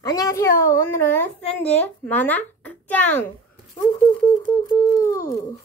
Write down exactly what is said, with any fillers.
안녕하세요. 오늘은 샌즈 만화 극장 우후후후후